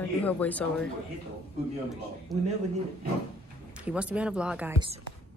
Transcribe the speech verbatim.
Do her voiceover. We never did it. He wants to be on a vlog, guys.